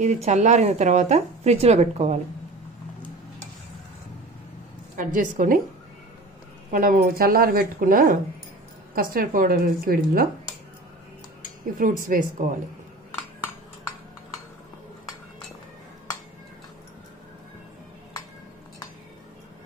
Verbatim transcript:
ఇది చల్లారిన తర్వాత ఫ్రిడ్జ్ లో పెట్టుకోవాలి. కట్ చేసుకొని మనము చల్లారి పెట్టుకున్న కస్టర్డ్ పౌడర్ లిక్విడ్లో ఈ ఫ్రూట్స్ వేసుకోవాలి.